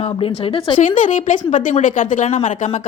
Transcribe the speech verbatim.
அப்படின்னு சொல்லிட்டு ஸோ இந்த ரீப்ளேஸ்மெண்ட் பற்றி உங்களுடைய கருத்துக்களை மறக்காம